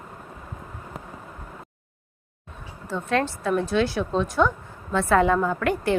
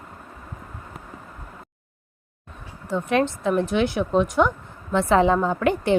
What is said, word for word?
તો ફ્રેન્ડ્સ તમે જોઈ શકો છો મસાલામાં આપણે તેલ